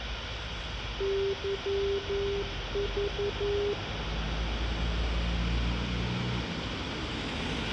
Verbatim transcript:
(no speech)